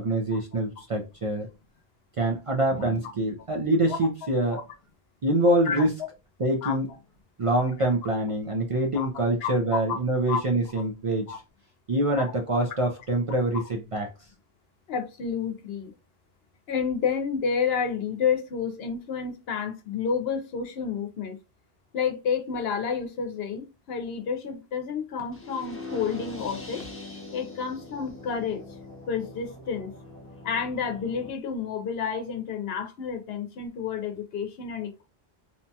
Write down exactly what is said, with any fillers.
organizational structure can adapt and scale. Uh, leaderships uh, involve risk taking, long term planning, and creating culture where innovation is encouraged, even at the cost of temporary setbacks. Absolutely. And then there are leaders whose influence spans global social movements. Like take Malala Yousafzai, her leadership doesn't come from holding office, it comes from courage, persistence, and the ability to mobilize international attention toward education and equality.